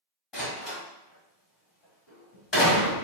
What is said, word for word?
(no speech)